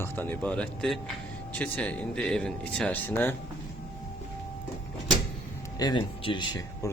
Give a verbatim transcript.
otaqdan ibarətdir. Keçək indi evin içərisinə. Evin girişi burada.